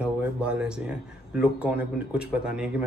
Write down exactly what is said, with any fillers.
हुआ है, बाल ऐसे हैं, लुक कौन है कुछ पता नहीं है कि मैं